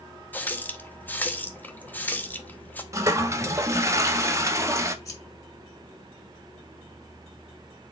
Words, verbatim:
(no speech)